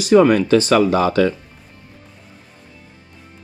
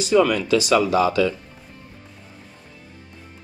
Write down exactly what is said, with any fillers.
successivamente saldate.